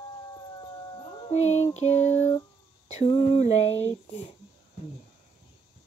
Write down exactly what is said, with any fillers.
Thank you. Too late.